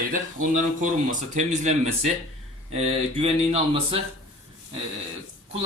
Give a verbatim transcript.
Onların korunması, temizlenmesi, e, güvenliğini alması, e,